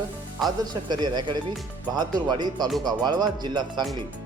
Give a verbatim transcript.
आदर्श career academy, Bahadurwadi, तालुका वाळवा, जिल्हा सांगली